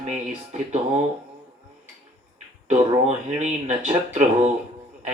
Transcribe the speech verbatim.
में स्थित हो तो रोहिणी नक्षत्र हो